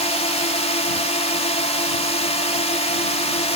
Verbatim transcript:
(no speech)